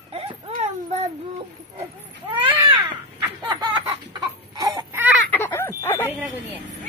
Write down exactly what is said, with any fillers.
Babu.